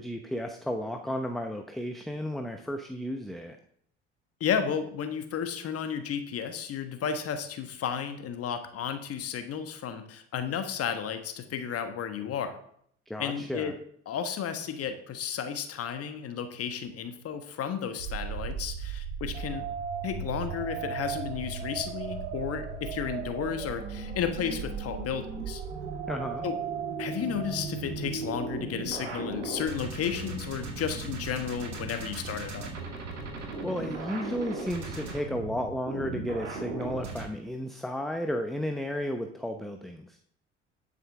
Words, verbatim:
G P S to lock onto my location when I first use it? Yeah, well, when you first turn on your G P S, your device has to find and lock onto signals from enough satellites to figure out where you are. And Gotcha. it also has to get precise timing and location info from those satellites, which can take longer if it hasn't been used recently or if you're indoors or in a place with tall buildings. Uh-huh. So, have you noticed if it takes longer to get a signal in certain locations or just in general whenever you start it up? Well, it usually seems to take a lot longer to get a signal if I'm inside or in an area with tall buildings.